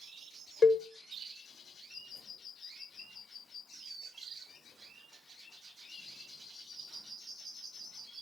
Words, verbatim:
(no speech)